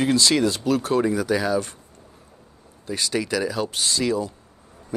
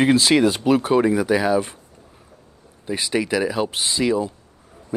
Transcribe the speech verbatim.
You can see this blue coating that they have. They state that it helps seal